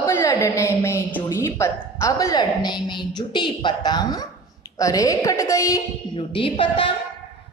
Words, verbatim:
अब लड़ने में जुड़ी पत अब लड़ने में जुटी पतंग, अरे कट गई जुटी पतंग।